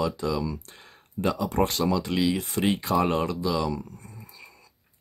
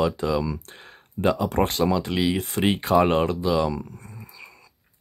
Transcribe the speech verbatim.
But um, the approximately three colored um,